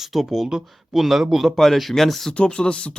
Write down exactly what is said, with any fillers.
stop oldu. Bunları burada paylaşıyorum. Yani stopsa da stop